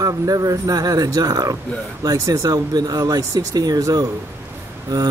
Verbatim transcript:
I've never not had a job. Yeah. Like since I've been uh, like sixteen years old. Uh,